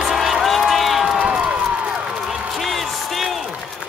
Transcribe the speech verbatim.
to end the day. And Keir still